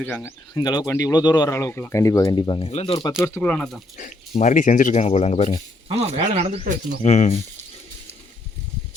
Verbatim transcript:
இருக்காங்க இந்த அளவுக்கு வண்டி இவ்வளோ தூரம் வர அளவுக்குலாம். கண்டிப்பாக கண்டிப்பாங்க. எல்லாம் இந்த ஒரு பத்து வருஷத்துக்குள்ளான தான் மறுபடியும் செஞ்சுருக்காங்க போல. அங்கே பாருங்கள். ஆமாம், வேலை நடந்துட்டு தான் இருக்கணும். ம்